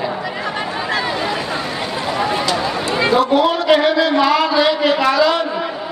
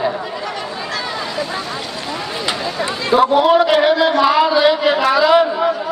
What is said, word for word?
तो गुण कहे में मार रहे के कारण